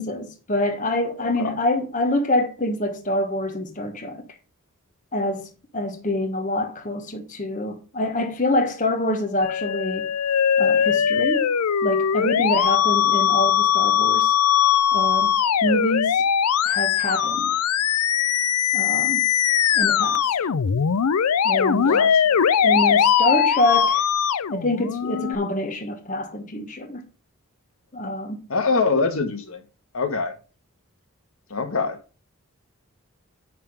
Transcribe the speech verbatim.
but I, I mean, I, I look at things like Star Wars and Star Trek as, as being a lot closer to, I, I feel like Star Wars is actually uh, history, like everything that happened in all of the Star Wars uh, movies has happened um, in the past. And, and then Star Trek, I think it's it's a combination of past and future. Um, oh, that's interesting. Okay. Okay.